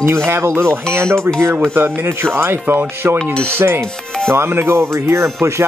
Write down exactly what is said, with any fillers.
And you have a little hand over here with a miniature iPhone showing you the same. Now I'm going to go over here and push out